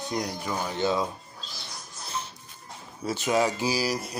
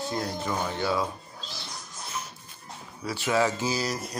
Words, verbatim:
She ain't joined, y'all. We'll try again.